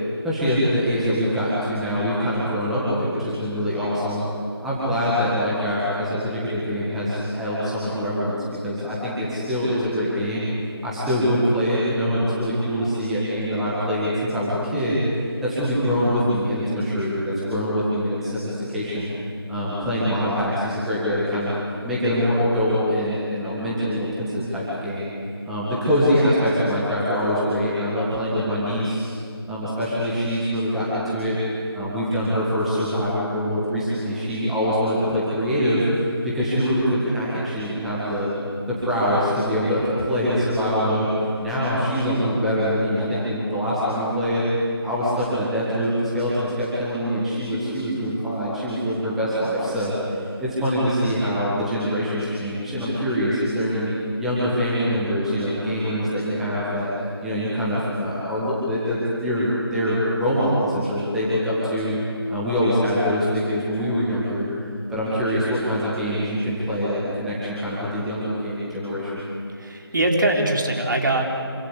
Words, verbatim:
especially at the age that we've gotten to now, we've kind of grown up with it, which has been really awesome. I'm glad that Minecraft as a particular game has held so much reverence because I think it still is a great game. I still would play it, you know, and it's really cool to see a game that I've played since I was a kid that's really grown with me in its maturity, that's grown with me in its sophistication. Um, playing mod packs is a great way to kind of make it a more adult and, you know, mentally intensive type of game. Um, the cozy aspects of Minecraft are always great, and I love playing with my niece. Um, especially she's really gotten into it. Um, we've done her first survival world recently. She always wanted to play creative because she really couldn't hack it. She didn't have the, the prowess to be able to play the survival mode. Now she's a little better than me. I think the last time we played it, I was stuck in a death loop. The skeletons kept killing me, and she was she was doing fine. She was living her best life. So it's funny to see how the generations change. And I'm curious, is there any younger family members, you know, gamers that you have that, you know, you kind of uh, are they're, they're role models essentially that they look up to. Uh, we always had those figures when we were younger, but I'm curious what kinds of games you can play that connection kind of with the younger gaming generation. Yeah, it's kind of interesting. I got